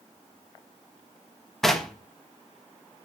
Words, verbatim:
(no speech)